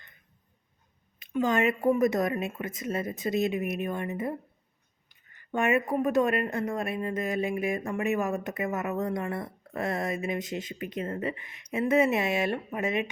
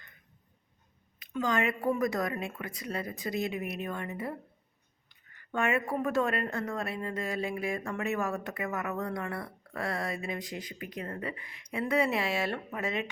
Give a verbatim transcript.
വാഴക്കൂമ്പ് തോരനെക്കുറിച്ചുള്ളൊരു ചെറിയൊരു വീഡിയോ ആണിത്. വാഴക്കൂമ്പ് തോരൻ എന്ന് പറയുന്നത്, അല്ലെങ്കിൽ നമ്മുടെ ഈ ഭാഗത്തൊക്കെ വറവ് എന്നാണ് ഇതിനെ വിശേഷിപ്പിക്കുന്നത്. എന്ത് തന്നെയായാലും വളരെ